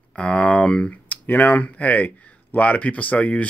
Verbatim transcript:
Um, you know, hey, a lot of people sell used